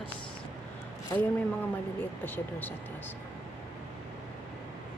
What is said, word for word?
Ayun, may mga maliliit pa siya doon sa taas.